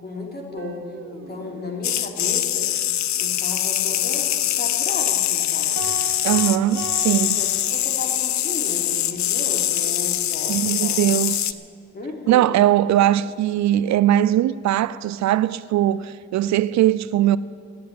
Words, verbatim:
com muita dor. Então, na minha cabeça, eu estava toda saturada de pecado. Aham, uhum, sim. Meu Deus. Não, eu, eu acho que é mais um impacto, sabe? Tipo, eu sei porque, tipo, meu